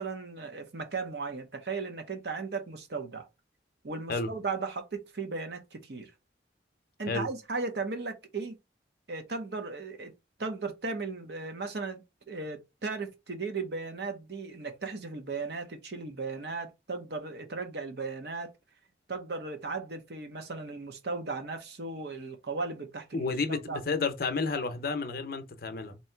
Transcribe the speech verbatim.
مثلا في مكان معين، تخيل انك انت عندك مستودع، حلو. والمستودع ده حطيت فيه بيانات كتير. انت حلو. عايز حاجه تعمل لك ايه؟ آه، تقدر آه، تقدر تعمل آه، مثلا آه، تعرف تدير البيانات دي، انك تحذف البيانات، تشيل البيانات، تقدر ترجع البيانات، تقدر تعدل في مثلا المستودع نفسه، القوالب بتاعت ودي بت... المستودع. بتقدر تعملها لوحدها من غير ما انت تعملها.